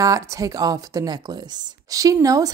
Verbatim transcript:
not take off the necklace. She knows